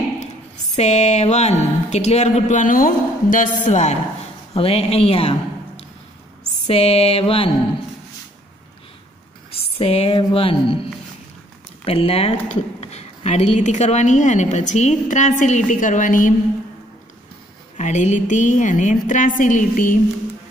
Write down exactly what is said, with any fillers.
સેવન કેટલી વાર ઘૂંટવાનું દસ વાર હવે અહીંયા સેવન સેવન પહેલાં આડી લીટી કરવાની અને પછી ત્રાસી લીટી કરવાની આડી લીટી અને ત્રાસી લીટી